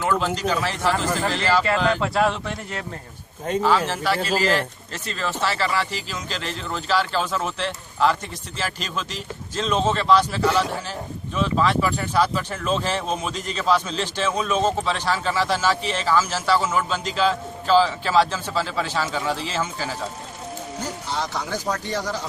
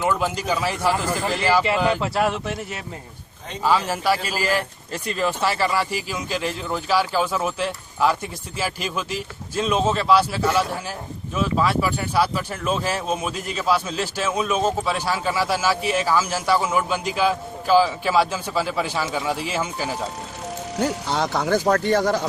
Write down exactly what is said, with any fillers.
नोटबंदी करना ही था, तो उससे पहले आप पचास रुपए ने जेब में है। आम जनता के लिए ऐसी व्यवस्थाएं करना थी कि उनके रोजगार के अवसर होते, आर्थिक स्थितियां ठीक होती। जिन लोगों के पास में काला धन है, जो पाँच परसेंट सात परसेंट लोग हैं, वो मोदी जी के पास में लिस्ट है, उन लोगों को परेशान करना था, ना कि एक आम जनता को नोटबंदी का के माध्यम से परेशान करना था। ये हम कहना चाहते हैं। नहीं, कांग्रेस पार्टी अगर